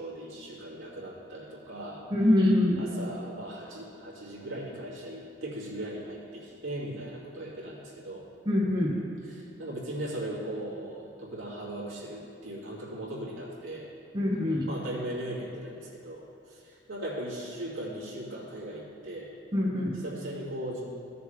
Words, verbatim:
でいっしゅうかんいなくなったりとか、うんうんうん。朝、まあ、はち、はちじぐらいに会社行ってくじぐらいに帰ってきてみたいなことをやってたんですけど、うんうん。なんか別にねそれをこう特段ハードワークしてるっていう感覚も特になくて、うんうん。まあ当たり前のようにやってたんですけど、なんかやっぱいっしゅうかんにしゅうかん海外行ってうんうん。久々にこう